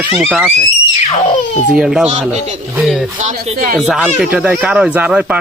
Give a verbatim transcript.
মোটা আছে জিয়ালটাও ভালো জাল কেটে দেয় কার ওই যার